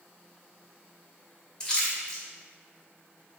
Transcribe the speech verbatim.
(no speech)